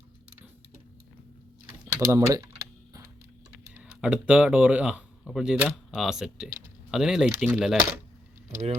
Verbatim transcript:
അപ്പോൾ നമ്മൾ അടുത്ത ഡോറ് ആ അപ്പോൾ ചെയ്താൽ ആ സെറ്റ് അതിന് ലൈറ്റിംഗ് ഇല്ല അല്ലേ?